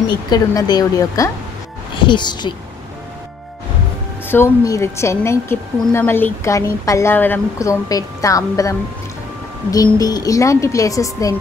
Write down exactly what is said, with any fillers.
ఇక్కడ ఉన్న దేవుడి యొక్క హిస్టరీ. సో మీరు చెన్నైకి పూర్ణమల్లి కానీ పల్లవరం, క్రోంపేట్, తాంబరం, గిండి ఇలాంటి ప్లేసెస్